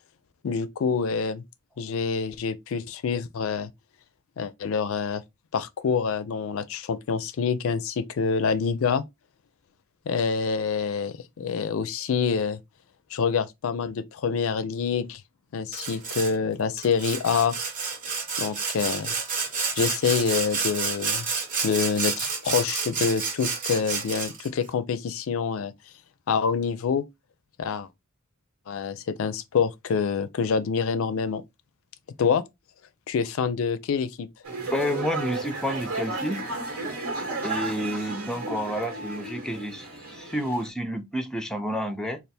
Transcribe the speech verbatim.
Du coup, euh, j'ai, j'ai pu suivre euh, euh, leur euh, parcours euh, dans la Champions League ainsi que la Liga. Et, et aussi, euh, je regarde pas mal de Première Ligue ainsi que la Série A. Donc, euh, j'essaye euh, de, de, d'être proche de toutes, euh, bien, toutes les compétitions euh, à haut niveau, car euh, c'est un sport que, que j'admire énormément. Et toi, tu es fan de quelle équipe? Euh, moi, je suis fan de Chelsea. Et donc, euh, voilà, c'est logique que je suis aussi le plus le championnat anglais.